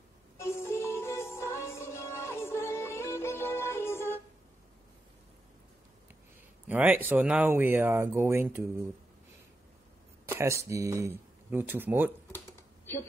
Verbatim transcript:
Alright, so now we are going to test the Bluetooth mode.